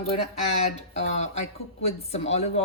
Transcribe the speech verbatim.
I'm going to add, uh, I cook with some olive oil.